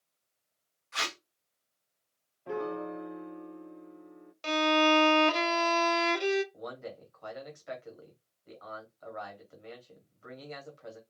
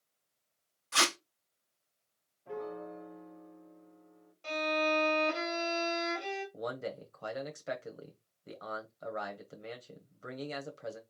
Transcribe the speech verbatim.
One day, quite unexpectedly, the aunt arrived at the mansion, bringing as a present